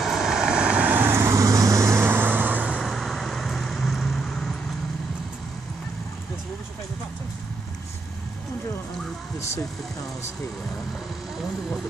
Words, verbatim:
What's your favourite button? I wonder on the, the supercars here, I wonder what the